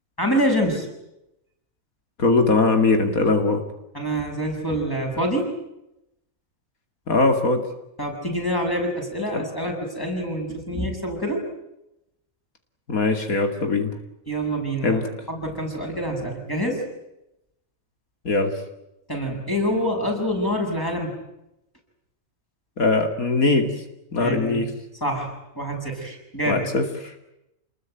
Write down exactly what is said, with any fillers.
عامل ايه يا جيمس؟ كله تمام يا أمير، أنت إيه الأخبار؟ انا زي الفل. آه، فاضي. أه فاضي. طب تيجي نلعب لعبة أسئلة، أسألك وتسألني ونشوف مين يكسب وكده. ماشي يلا بينا. يلا بينا. ابدأ. حضر كام سؤال كده هسألك، جاهز؟ يلا. تمام. ايه هو أطول نهر في العالم؟ آه النيل، نهر حلو. النيل. صح، واحد صفر، واحد جامد. صفر